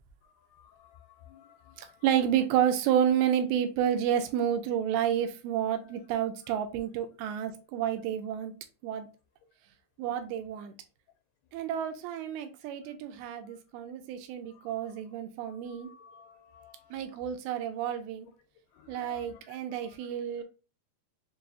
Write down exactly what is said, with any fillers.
Like because so many people just move through life what without stopping to ask why they want what what they want. And also I'm excited to have this conversation because even for me my goals are evolving like and I feel